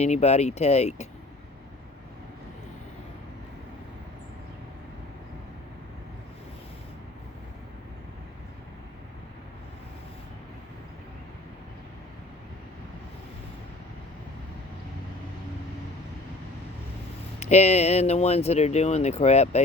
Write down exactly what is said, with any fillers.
anybody take. And the ones that are doing the crap,